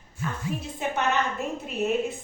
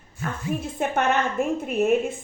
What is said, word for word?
a fim de separar dentre eles